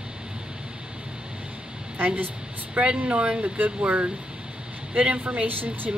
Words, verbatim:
I'm just spreading on the good word, good information to